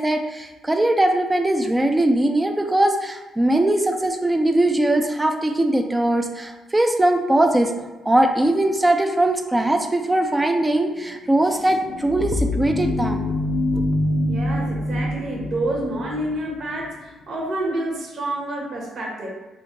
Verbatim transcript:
that career development is rarely linear because many successful individuals have taken detours, faced long pauses, or even started from scratch before finding roles that truly situated them. Yes, exactly. Those non-linear paths often build stronger perspective.